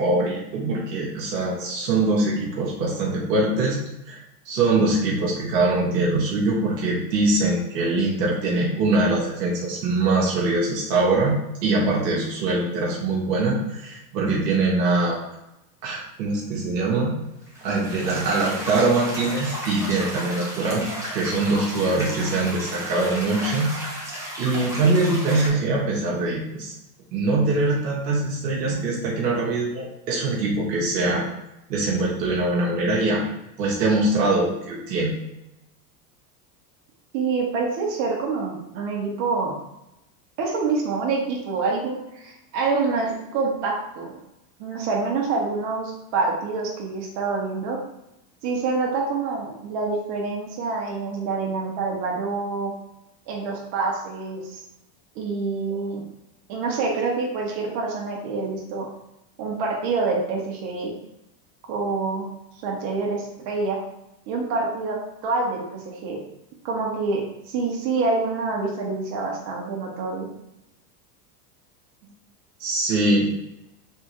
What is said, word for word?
favorito porque, o sea, son dos equipos bastante fuertes. Son dos equipos que cada uno tiene lo suyo porque dicen que el Inter tiene una de las defensas más sólidas hasta ahora y aparte de eso su delantera es muy buena porque tienen a... ¿cómo es que se llama? A, de la, a Lautaro Martínez y tiene también a Thuram, que son dos jugadores que se han destacado mucho. Y también el P S G, a pesar de pues, no tener tantas estrellas que destaquen ahora mismo, es un equipo que se ha desenvuelto de una buena manera y ha pues demostrado que tiene. Y parece ser como un equipo, eso mismo, un equipo, algo, algo más compacto. No sé, al menos algunos partidos que yo he estado viendo, sí se nota como la diferencia en la dinámica del balón, en los pases, y, y no sé, creo que cualquier persona que haya visto un partido del P S G con su anterior estrella y un partido actual del P S G, como que sí, sí hay una diferencia bastante notable. Sí,